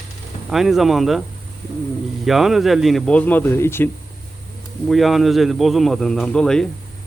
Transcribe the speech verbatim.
Aynı zamanda yağın özelliğini bozmadığı için, bu yağın özelliği bozulmadığından dolayı